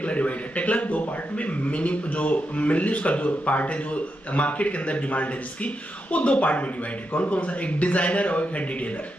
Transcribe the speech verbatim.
Divide है। Tekla दो part में, मिनी जो मिनली उसका जो पार्ट है, जो मार्केट के अंदर डिमांड है जिसकी, वो दो पार्ट में डिवाइड है। कौन कौन सा? एक डिजाइनर और एक है डिटेलर।